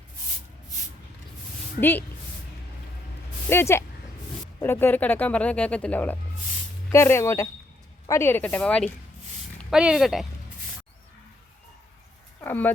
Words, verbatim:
D വിളിച്ചേ ഇവിടെ കയറി കിടക്കാൻ പറഞ്ഞാൽ കേൾക്കത്തില്ല അവള്. കയറി അങ്ങോട്ടെ. വടി എടുക്കട്ടെ, വാടി വടി എടുക്കട്ടെ. അമ്മ